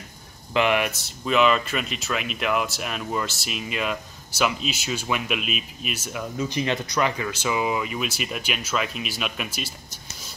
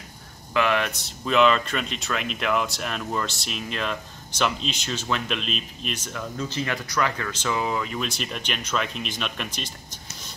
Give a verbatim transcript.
but we are currently trying it out, and we're seeing uh, some issues when the leap is uh, looking at the tracker, so you will see that gen tracking is not consistent.